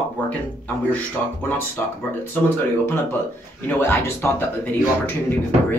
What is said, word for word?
working and we're stuck. We're not stuck. We're, someone's going to open it, but you know what? I just thought that the video opportunity was great.